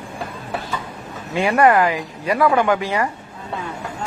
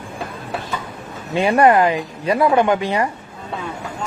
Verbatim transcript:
நீ என்ன என்ன படம் பாப்பீங்க?